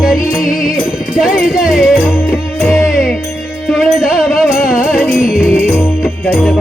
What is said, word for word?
तरी जय जय अंबे तुळजा भवानी गज